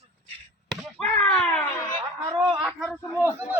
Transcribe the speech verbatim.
আঠারো আঠারো ষোলো